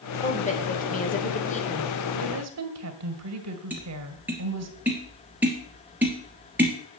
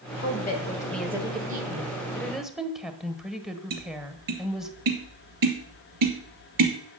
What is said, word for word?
Hold Bitbrook to me as if he could eat me. But it has been kept in pretty good repair and was